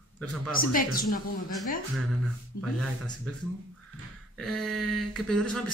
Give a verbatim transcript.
Συμπαίκτη σου να πούμε βέβαια. Ναι, ναι, ναι. Mm-hmm. Παλιά ήταν συμπαίκτη μου. Ε, και περιορίσαμε